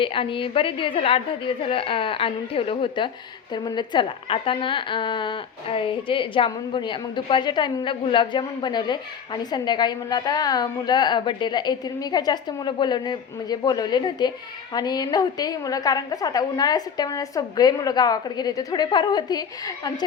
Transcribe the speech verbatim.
आणि बरेच दिवस झालं, आठ दहा दिवस झालं आणून ठेवलं होतं. तर म्हणलं चला आता ना हे जे जामून बनवूया. मग दुपारच्या टायमिंगला गुलाबजामुन बनवले आणि संध्याकाळी म्हणलं आता मुलं बड्डेला येतील. मी काय जास्त मुलं बोलवणे म्हणजे बोलवले नव्हते आणि नव्हतेही मुलं, कारण कसं आता उन्हाळ्या सुट्ट्या म्हणून सगळे मुलं गावाकडे गेले होते. थोडेफार होती आमच्या